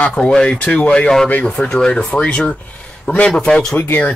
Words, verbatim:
microwave, two-way R V, refrigerator, freezer. Remember, folks, we guarantee